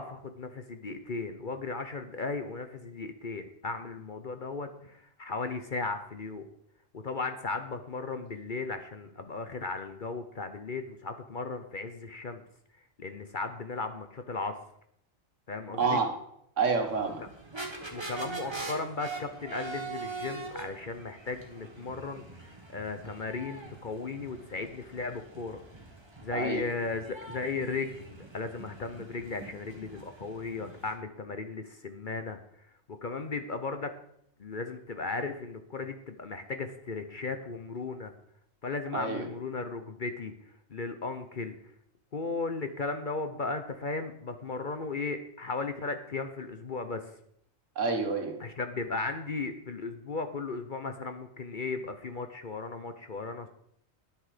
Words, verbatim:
اخد نفسي دقيقتين واجري عشر دقايق ونفسي دقيقتين. اعمل الموضوع دوت حوالي ساعة في اليوم. وطبعا ساعات بتمرن بالليل عشان ابقى واخد على الجو بتاع بالليل، وساعات اتمرن في عز الشمس لان ساعات بنلعب ماتشات العصر. فاهم قصدي؟ اه ايوه فاهم. وكمان مؤخرا بقى الكابتن قال لي انزل الجيم علشان محتاج نتمرن آه تمارين تقويني وتساعدني في لعب الكورة، زي ايوه آه ز- زي الرجل. لازم اهتم برجلي عشان رجلي تبقى قوية، اعمل تمارين للسمانة. وكمان بيبقى برضك لازم تبقى عارف ان الكرة دي بتبقى محتاجة استرتشات ومرونة، فلازم اعمل ايوه مرونة لركبتي للانكل. كل الكلام دوت بقى انت فاهم بتمرنه ايه حوالي ثلاث ايام في الاسبوع بس، ايوه ايوه عشان بيبقى عندي في الاسبوع كل اسبوع مثلا ممكن ايه يبقى في ماتش ورانا ماتش ورانا